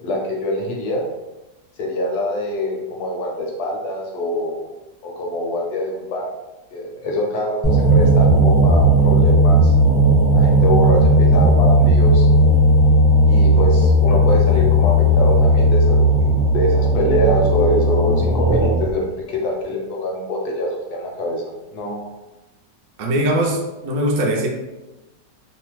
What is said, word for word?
La que yo elegiría sería la de como de guardaespaldas o, o como guardia de un bar. Eso acá no se presta como para problemas, la gente borracha empieza a armar líos y pues uno puede salir como afectado también de esas, de esas peleas o de esos inconvenientes de, de qué tal que le pongan un botellazo en la cabeza. No. A mí, digamos, no me gustaría ser